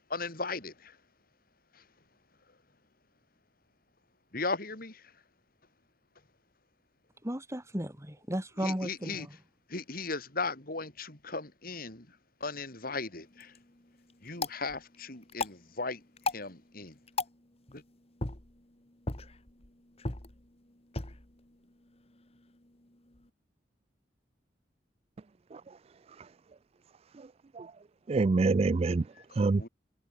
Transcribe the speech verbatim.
uninvited. Do y'all hear me? Most definitely. That's what I'm working he, he, on. He, he is not going to come in uninvited. You have to invite him in. Amen, amen. Um,